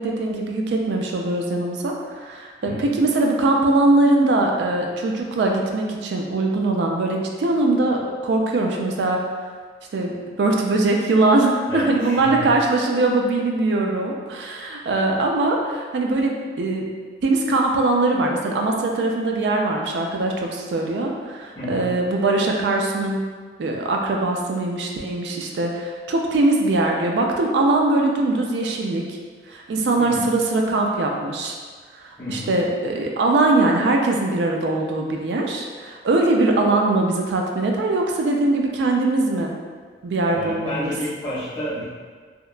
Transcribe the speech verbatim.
Dediğin gibi yük etmemiş oluyoruz yanımıza. E, peki mesela bu kamp alanlarında e, çocukla gitmek için uygun olan böyle ciddi anlamda korkuyorum. Şimdi mesela işte börtü böcek, yılan Evet. bunlarla karşılaşılıyor mu bilmiyorum. E, ama hani böyle e, temiz kamp alanları var. Mesela Amasya tarafında bir yer varmış, arkadaş çok söylüyor. Hı hı. E, bu Barış Akarsu'nun e, akrabası mıymış neymiş işte. Çok temiz bir yer diyor. Baktım alan böyle dümdüz yeşillik. Hı İnsanlar hı. sıra sıra kamp yapmış. Hı İşte hı. e, alan yani herkesin bir arada olduğu bir yer. Öyle bir alan mı bizi tatmin eder yoksa dediğim gibi kendimiz mi bir yer Evet, bence bulmalıyız? ilk başta